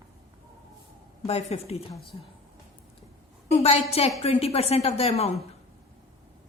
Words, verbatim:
by fifty thousand. By check twenty percent of the amount.